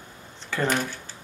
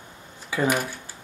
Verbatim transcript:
Keine